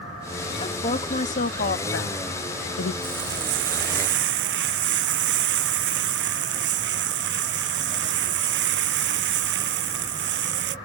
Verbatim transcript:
Okra so okra.